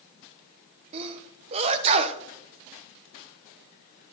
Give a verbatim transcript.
(no speech)